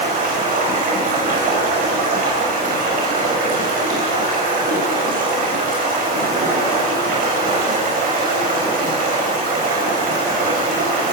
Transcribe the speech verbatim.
(no speech)